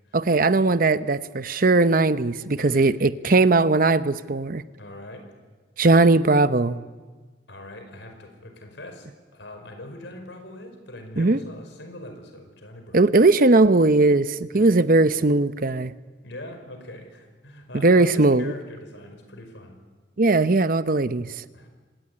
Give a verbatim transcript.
Okay, I know one that that's for sure nineties because it, it came out when I was born. All right. Johnny Bravo. All right. I have to f- confess, um, I know who Johnny Bravo is, but I never saw a hmm single episode of Johnny At, at Bravo. least you know who he is. He was a very smooth guy. Yeah. Okay. Uh, I Very like his smooth. character design. It's pretty fun. Yeah, he had all the ladies.